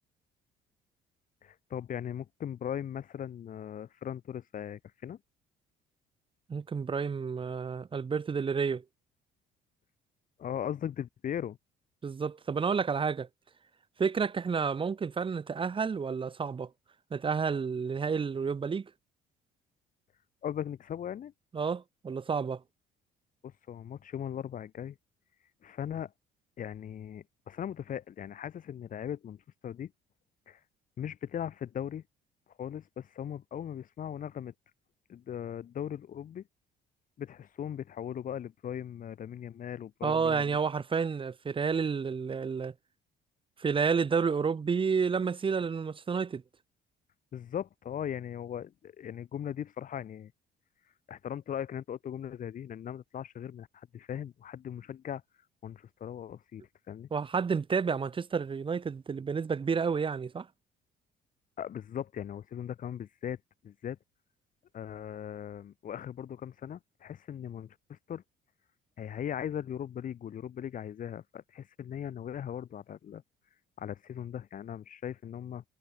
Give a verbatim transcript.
طب يعني ممكن برايم مثلا آه، فران توريس هيكفينا. ممكن برايم آه، البرتو ديل ريو. اه قصدك ديل بيرو. بالظبط. طب انا اقول لك على حاجه، فكرك احنا ممكن فعلا نتاهل ولا صعبه نتاهل لنهائي اليوروبا ليج؟ قصدك نكسبه يعني. اه ولا صعبه؟ بص هو ماتش يوم الاربعاء الجاي، فانا يعني بس انا متفائل، يعني حاسس ان لعيبه مانشستر دي مش بتلعب في الدوري خالص، بس هم اول ما بيسمعوا نغمه الد- الدوري الاوروبي بتحسهم بيتحولوا بقى لبرايم لامين يامال وبرايم اه يعني رودريجو. هو حرفيا في ريال ال... ال... ال... في ريال الدوري الاوروبي لما سيلا لمانشستر يونايتد. بالظبط اه، يعني هو يعني الجمله دي بصراحه يعني احترمت رايك ان انت قلت جمله زي دي، لانها ما تطلعش غير من حد فاهم وحد مشجع مانشستراوي اصيل، فاهمني. وحد متابع مانشستر يونايتد بنسبه كبيره قوي يعني، صح؟ آه، بالظبط، يعني هو السيزون ده كمان بالذات بالذات آه واخر برضو كام سنه تحس ان مانشستر هي هي عايزه اليوروبا ليج واليوروبا ليج عايزاها، فتحس ان هي ناويها برضو على ال... على السيزون ده، يعني انا مش شايف ان هم